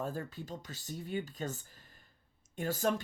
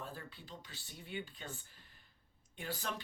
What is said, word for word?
other people perceive you, because, you know, some